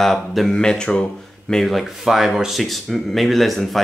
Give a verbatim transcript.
uh, the metro maybe like five or six, maybe less than five